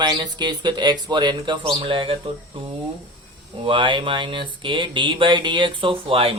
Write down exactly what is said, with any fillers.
minus के square तो x for an का फॉर्मूला आएगा तो टू वाई माइनस के D by D x of Y